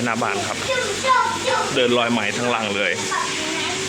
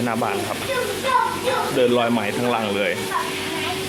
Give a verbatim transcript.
หน้าบ้านครับเดินรอยไหมทั้งหลังเลย